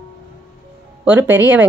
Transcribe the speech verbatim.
ஒரு பெரிய வெங்காயம்